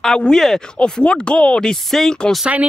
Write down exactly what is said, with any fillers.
aware of what God is saying concerning